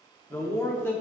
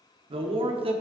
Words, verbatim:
The War of the